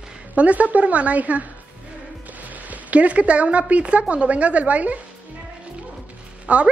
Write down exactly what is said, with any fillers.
¿Dónde está tu hermana, hija? ¿Quieres que te haga una pizza cuando vengas del baile?